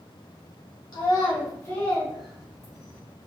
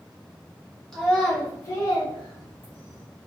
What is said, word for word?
Karanfil.